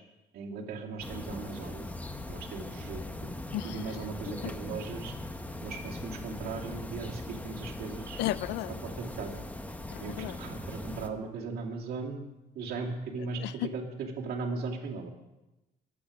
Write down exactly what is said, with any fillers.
Em Inglaterra nós temos ambas as coisas. Nós temos tudo e mais alguma coisa que é de lojas, nós conseguimos comprar e no dia a seguir temos as coisas É verdade, à porta de casa. é Temos verdade. para comprar alguma coisa na Amazon, já é um bocadinho mais complicado porque temos que comprar na Amazon espanhola.